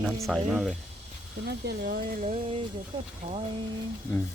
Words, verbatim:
น้ำใสมากเลยคือน่าจะเลยเลยเดี๋ยวก็ถอย